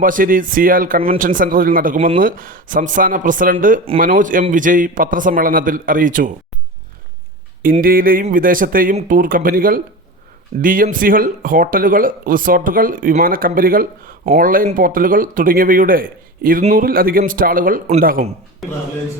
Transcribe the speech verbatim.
Nedumbassery CIAL convention സെന്ററിൽ നടക്കുമെന്ന് സംസ്ഥാന പ്രസിഡന്റ് മനോജ് എം വിജയ് പത്രസമ്മേളനത്തിൽ അറിയിച്ചു. ഇന്ത്യയിലെയും വിദേശത്തെയും ടൂർ കമ്പനികൾ, ഡി എം സികൾ, ഹോട്ടലുകൾ, റിസോർട്ടുകൾ, വിമാന കമ്പനികൾ, ഓൺലൈൻ പോർട്ടലുകൾ തുടങ്ങിയവയുടെ ഇരുന്നൂറിലധികം സ്റ്റാളുകൾ ഉണ്ടാകും.